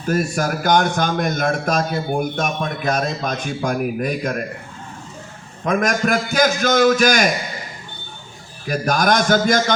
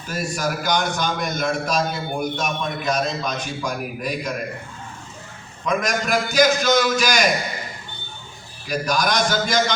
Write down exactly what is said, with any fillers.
તો એ સરકાર સામે લડતા કે બોલતા પણ ક્યારેય પાછી પાની નહીં કરે. પણ મેં પ્રત્યક્ષ જોયું છે કે ધારાસભ્ય